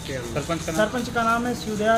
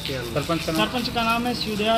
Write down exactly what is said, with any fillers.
सरपंच का सरपंच का नाम है शिवदयाल।